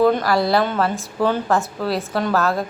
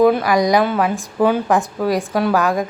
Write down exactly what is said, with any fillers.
spoon అల్లం, one spoon పసుపు వేసుకొని బాగా